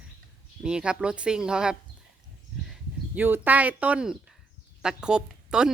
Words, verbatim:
นี่ครับรถซิ่งเขาครับอยู่ใต้ต้นตะขบต้น